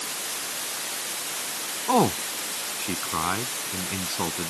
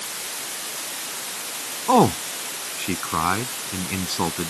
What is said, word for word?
"Oh!" she cried in insulted